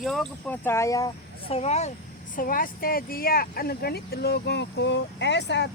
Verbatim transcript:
योग पहुँचाया, स्वास्थ्य दिया, अनगणित लोगों को ऐसा